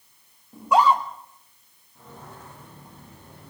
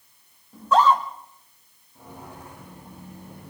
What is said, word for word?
(no speech)